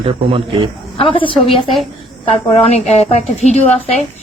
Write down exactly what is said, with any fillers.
এটার প্রমাণ কি? আমার কাছে ছবি আছে, তারপর অনেক কয়েকটা ভিডিও আছে,